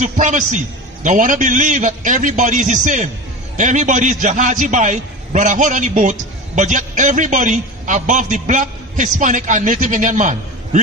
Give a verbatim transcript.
supremacy. They want to believe that everybody is the same. Everybody is Jahaji Bai, brotherhood on the boat, but yet everybody above the black, Hispanic, and Native Indian man.